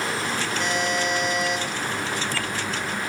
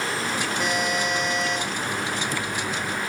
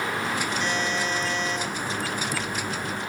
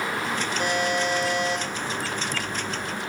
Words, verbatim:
(no speech)